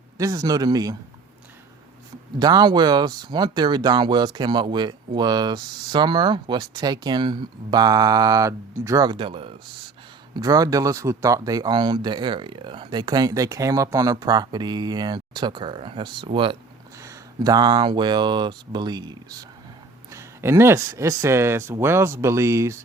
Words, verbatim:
this is new to me. Dawn Wells, one theory Dawn Wells came up with was Summer was taken by drug dealers. Drug dealers who thought they owned the area. They came, they came up on her property and took her. That's what Dawn Wells believes. In this, it says Wells believes